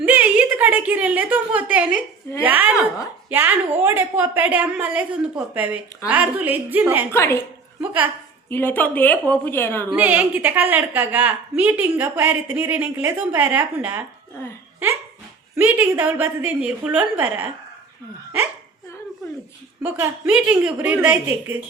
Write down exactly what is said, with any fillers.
ನೇ ಈತ ಕಡೆ ಕಿರೆಲ್ಲೇ ತುಂಬೋತೇನೆ ಯಾರು ಯಾನು ಓಡೆ ಪೋಪೆಡೆ ಅಮ್ಮಲ್ಲೇ ತುಂದು ಪೋಪೆವೆ ಆರು ತುಲೆ ಇಜ್ಜಿಂದೆ ಕಡೆ ಮುಖ ಇಲ್ಲ ತೊಂದೇ ಪೋಪು ಜೇನಾನು ನೇ ಎಂಕಿತೆ ಕಲ್ಲಡ್ಕಾಗ ಮೀಟಿಂಗ್ ಪಾರಿತ್ ನೀರೇನೆಂಕಲೇ ತುಂಪಾರ ಆಪುಂಡ ಮೀಟಿಂಗ್ ದವಲ್ ಬರ್ತದೆ ನೀರು ಕುಲ್ಲೋನ್ ಬರ ಬೊಕ ಮೀಟಿಂಗ್ ಇಬ್ರು ಇರ್ದೈತೆಕ್